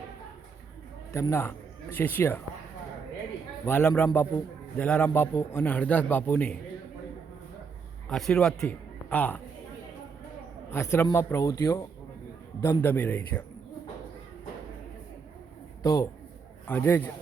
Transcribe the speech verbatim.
તેમના શિષ્ય વાલમરામ બાપુ, જલારામ બાપુ અને હરદાસ બાપુની આશીર્વાદથી આ આશ્રમમાં પ્રવૃત્તિઓ ધમધમી રહી છે. તો આજે જ